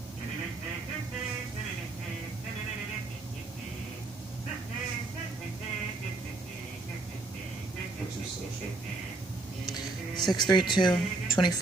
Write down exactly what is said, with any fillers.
Which is social. six three two, twenty-four.